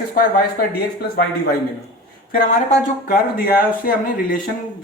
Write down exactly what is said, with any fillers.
Square Y square D x plus Y D Y में भी। फिर हमारे पास जो कर्व दिया है उससे हमने रिलेशन